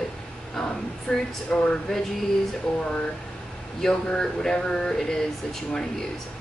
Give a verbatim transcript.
um, fruits or veggies or yogurt, whatever it is that you want to use.